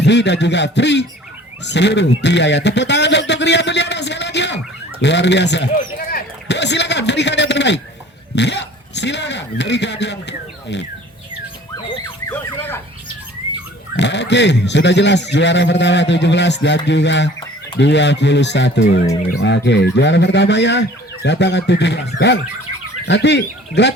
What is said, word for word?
free dan juga free seluruh biaya. Tepuk tangan untuk Ria Mulyana sekali lagi. Luar biasa. Ya, silakan berikan yang terbaik. Ya, silakan berikan yang terbaik. Oke, sudah jelas juara pertama tujuh belas dan juga dua puluh satu. Oke, juara pertamanya katakan tujuh belas. Bang, nanti gratis.